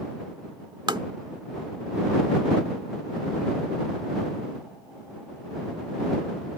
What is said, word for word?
(no speech)